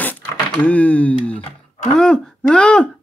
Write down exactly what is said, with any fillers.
Ooh. Oh, no.